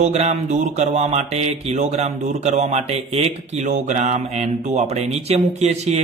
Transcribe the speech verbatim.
Kilogram દૂર કરવા માટે કિલોગ્રામ દૂર કરવા માટે એક કિલોગ્રામ એન ટુ આપણે નીચે મૂકીએ છીએ।